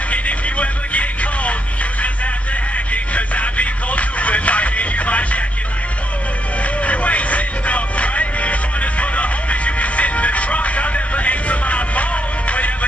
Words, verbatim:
And if you ever get cold, you just have to hack it, cause I've been cold too if I hear you my jacket like, whoa, you ain't sitting up, right? One is for the homies, you can sit in the trunk, I'll never answer my phone, whenever